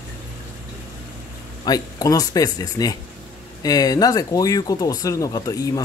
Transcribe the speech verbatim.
はい、このスペースですね。えー、なぜこういうことをするのかと言います